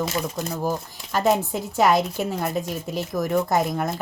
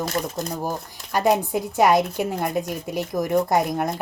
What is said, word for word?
കൊടുക്കുന്നുവോ അതനുസരിച്ചായിരിക്കും നിങ്ങളുടെ ജീവിതത്തിലേക്ക് ഓരോ കാര്യങ്ങളും